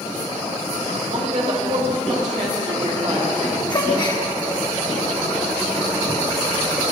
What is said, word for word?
Only that the fourth one transfer.